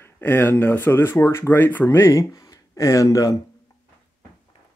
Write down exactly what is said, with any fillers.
And uh, so this works great for me. And um,